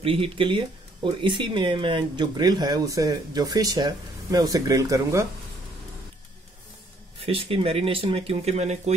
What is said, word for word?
Pre heat के लिए, और इसी में मैं जो ग्रिल है उसे, जो फिश है मैं उसे ग्रिल करूंगा। फिश की मैरिनेशन में क्योंकि मैंने कोई